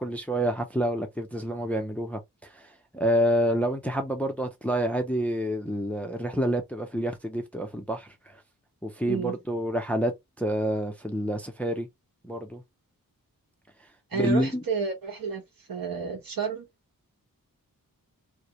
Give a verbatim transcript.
كل شوية حفلة والاكتيفيتيز اللي هما بيعملوها. آه لو انت حابة برضو هتطلعي عادي، ال- الرحلة اللي هي بتبقى في اليخت دي بتبقى في البحر. وفي مم. برضو رحلات آه في السفاري برضو انا بالليل. رحت رحله في في شرم.